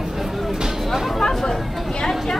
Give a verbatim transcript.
Apa? Ya, ya.